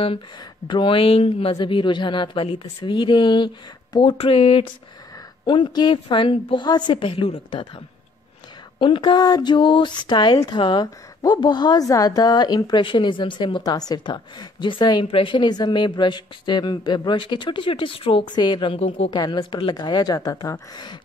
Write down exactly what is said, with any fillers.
Drawing, मजहबी रुझानात वाली तस्वीरें, पोर्ट्रेट्स, उनके फ़न बहुत से पहलू रखता था। उनका जो स्टाइल था वो बहुत ज़्यादा इम्प्रेशनिज़म से मुतासिर था। जिस तरह इम्प्रेशनिज़म में ब्रश ब्रश के छोटे छोटे स्ट्रोक से रंगों को कैनवस पर लगाया जाता था,